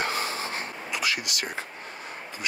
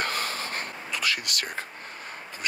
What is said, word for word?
Tudo cheio de cerca. Tudo